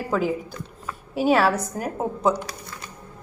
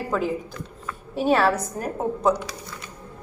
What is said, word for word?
പൊടി എടുത്തു. ഇനി ആവശ്യത്തിന് ഉപ്പ്.